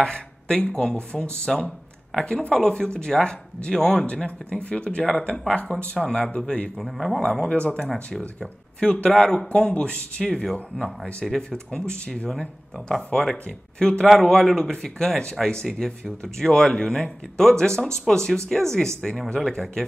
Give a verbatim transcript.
ar tem como função, aqui não falou filtro de ar de onde, né? Porque tem filtro de ar até no ar-condicionado do veículo, né? Mas vamos lá, vamos ver as alternativas aqui, ó. Filtrar o combustível, não, aí seria filtro de combustível, né? Então tá fora aqui. Filtrar o óleo lubrificante, aí seria filtro de óleo, né? Que todos esses são dispositivos que existem, né? Mas olha aqui, aqui é